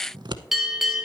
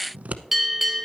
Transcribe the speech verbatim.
(no speech)